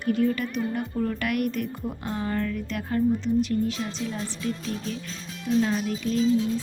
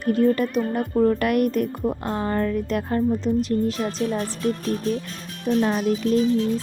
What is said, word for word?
ভিডিওটা তোমরা পুরোটাই দেখো, আর দেখার মতন জিনিস আছে লাস্টের দিকে, তো না দেখলেই মিস।